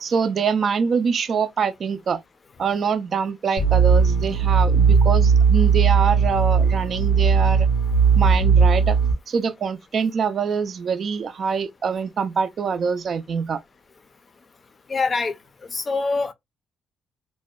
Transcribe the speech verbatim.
So their mind will be sharp, I think, uh, uh, not dumb like others. They have because mm, they are uh, running their mind, right? So the confident level is very high uh, when compared to others, I think. Uh, Yeah, right. So